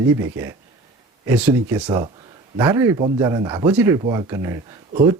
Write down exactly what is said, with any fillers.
엘립에게 예수님께서 나를 본 자는 아버지를 보았거늘